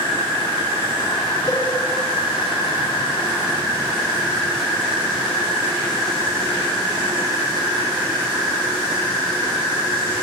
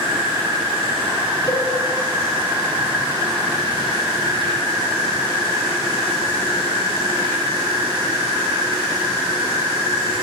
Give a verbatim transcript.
(no speech)